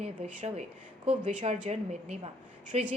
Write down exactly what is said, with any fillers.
વૈષ્ણવે ખૂબ વિશાળ જન મેદનીમાં શ્રીજી